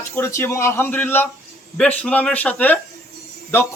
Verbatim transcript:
করেছি এবং আলহামদুলিল্লাহ বেশ সুনামের সাথে দক্ষ